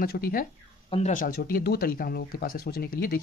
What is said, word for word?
छोटी है, पंद्रह साल छोटी है। दो तरीका हम लोगों के पास है सोचने के लिए। देखिए